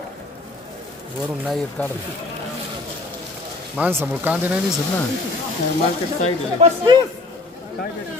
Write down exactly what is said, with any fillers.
वरून नाही येत काढ माणसामुळे कांदे नाही दिसत ना मार्केट साईड